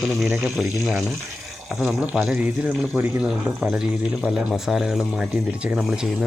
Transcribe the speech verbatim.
പിന്നെ മീനൊക്കെ പൊരിക്കുന്നതാണ്. അപ്പോൾ നമ്മൾ പല രീതിയിൽ നമ്മൾ പൊരിക്കുന്നുണ്ട്, പല രീതിയിലും പല മസാലകളും മാറ്റിയും തിരിച്ചൊക്കെ നമ്മൾ ചെയ്യുന്നത്